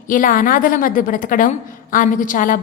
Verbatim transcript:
ఇలా అనాథల మధ్య బ్రతకడం ఆమెకు చాలా